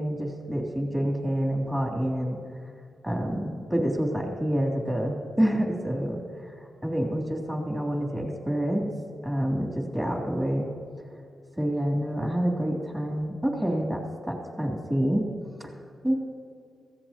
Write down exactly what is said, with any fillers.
and just literally drinking and partying. Um, but this was like years ago. So I think it was just something I wanted to experience, um, and just get out of the way. So yeah, no, I had a great time. Okay, that's that's fancy.